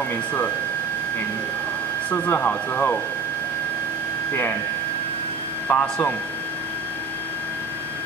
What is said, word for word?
透明色屏设置好之后，点发送。